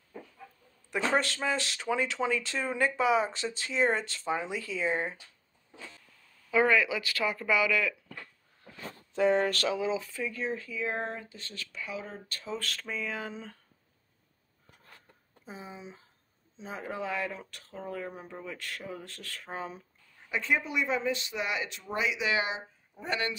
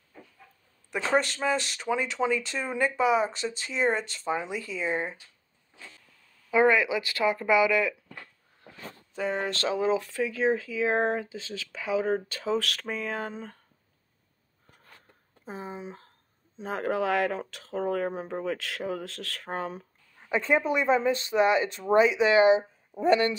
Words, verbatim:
The Christmas twenty twenty-two Nick Box, it's here, it's finally here. Alright, let's talk about it. There's a little figure here. This is Powdered Toast Man. Um, not gonna lie, I don't totally remember which show this is from. I can't believe I missed that. It's right there. Ren and